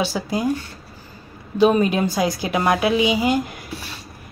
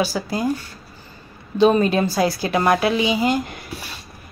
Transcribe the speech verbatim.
कर सकते हैं। दो मीडियम साइज़ के टमाटर लिए हैं,